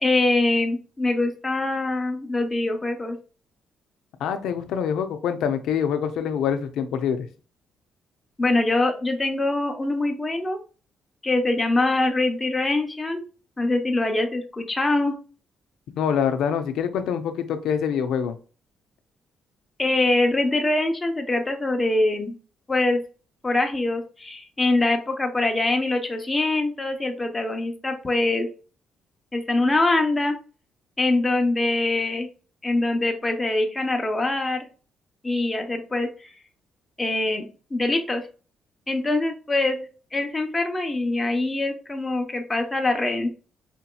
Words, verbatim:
Eh, me gustan los videojuegos. Ah, ¿te gustan los videojuegos? Cuéntame, ¿qué videojuegos sueles jugar en sus tiempos libres? Bueno, yo, yo tengo uno muy bueno que se llama Red Dead Redemption. No sé si lo hayas escuchado. No, la verdad no. Si quieres, cuéntame un poquito qué es ese videojuego. Eh, Red Dead Redemption se trata sobre, pues, forajidos en la época por allá de mil ochocientos y el protagonista, pues, está en una banda en donde, en donde, pues, se dedican a robar y hacer, pues, eh, delitos. Entonces, pues, él se enferma y ahí es como que pasa la redención.